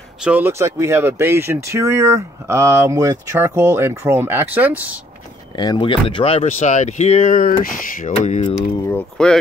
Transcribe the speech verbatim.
So it looks like we have a beige interior um, with charcoal and chrome accents. And we'll get in the driver's side here, show you real quick.